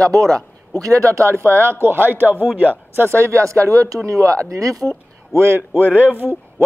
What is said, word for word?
Tabora. Ukileta taarifa yako haitavuja. Sasa hivi askari wetu ni waadilifu, we, werevu,